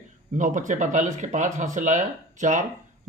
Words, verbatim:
नौ पच्चे पैंतालीस के पाँच, हाथ से लाया चार,